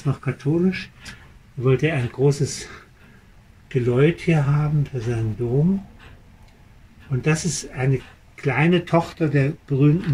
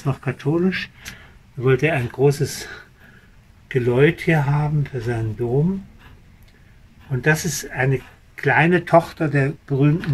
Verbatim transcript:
noch katholisch, wollte er ein großes Geläut hier haben für seinen Dom. Und das ist eine kleine Tochter der berühmten